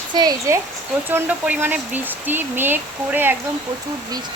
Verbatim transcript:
এই যে প্রচণ্ড পরিমাণে বৃষ্টি, মেঘ করে একদম প্রচুর বৃষ্টি